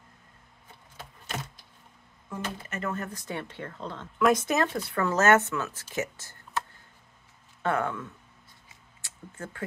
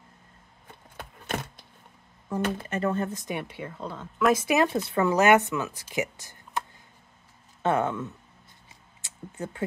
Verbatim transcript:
Let me, I don't have the stamp here. Hold on. My stamp is from last month's kit. Um, the